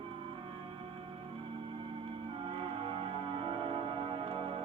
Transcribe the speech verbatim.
(no speech)